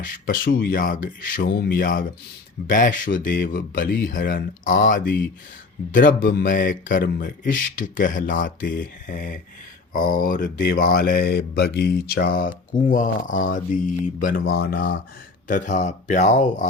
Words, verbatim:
पशु याग, सोम याग, वैश्वदेव, बलिहरण आदि द्रव्यमय कर्म इष्ट कहलाते हैं। और देवालय, बगीचा, कुआं आदि बनवाना तथा प्याव